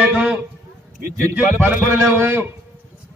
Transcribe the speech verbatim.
విద్యుత్ బల్బులు లేవు,